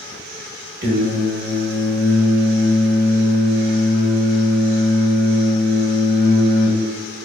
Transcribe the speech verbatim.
Do